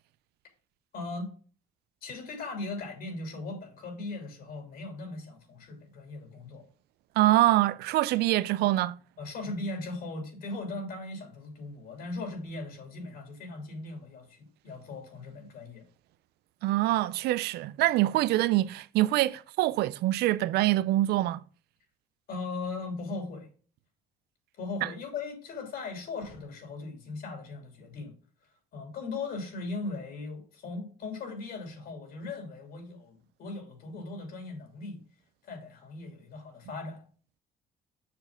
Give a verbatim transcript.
嗯，其实最大的一个改变就是我本科毕业的时候没有那么想从事本专业的工作。啊，硕士毕业之后呢？呃，硕士毕业之后，最后当当然也想择是读博，但是硕士毕业的时候，基本上就非常坚定了要去要做从事本专业。啊，确实。那你会觉得你你会后悔从事本专业的工作吗？呃，不后悔，不后悔，因为这个在硕士的时候就已经下了这样的决定。呃，更多的是因为从从硕士毕业的时候，我就认为我有我有了足够多的专业能力，在本行业有一个好的发展。